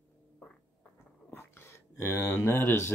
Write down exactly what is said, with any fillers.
And that is